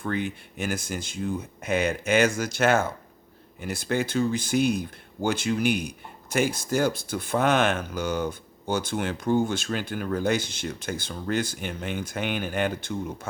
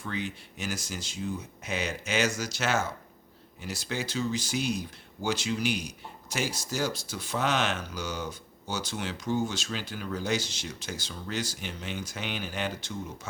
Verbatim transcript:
free innocence you had as a child and expect to receive what you need. Take steps to find love or to improve or strengthen the relationship. Take some risks and maintain an attitude of